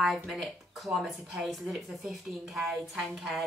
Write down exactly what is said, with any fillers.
five minute kilometre pace. I did it for fifteen K, ten K,